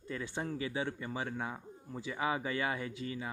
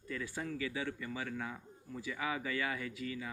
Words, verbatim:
तेरे संग दर पे मरना, मुझे आ गया है जीना।